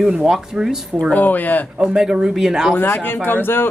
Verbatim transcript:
doing walkthroughs for uh, oh yeah Omega Ruby and Alpha When that Sapphire. Game comes out,